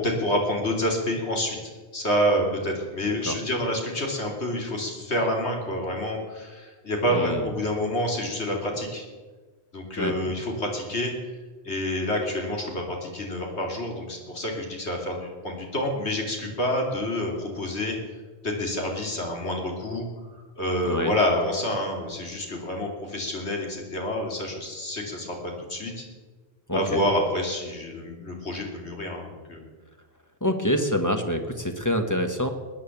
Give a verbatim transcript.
Peut-être pour apprendre d'autres aspects ensuite, ça, heu, peut-être. Mais je D'accord. veux dire dans la sculpture, c'est un peu il faut se faire la main quoi, vraiment. Il y a pas vrai au Mmh. bout d'un moment, c'est juste de la pratique. Donc heu, il Ouais. faut pratiquer et là, actuellement, je peux pas pratiquer neuf heures par jour, donc c'est pour ça que je dis que ça va faire du prendre du temps, mais j'exclus pas de, heu, proposer peut-être des services à un moindre coût. Heu, Ouais. voilà, avant ça, hein, c'est juste que vraiment professionnel et cetera, ça, je sais que ça sera pas tout de suite. À OK. voir après si je le projet peut mûrir, hein, donc heu OK, ça marche. Bah, écoute, c'est très intéressant.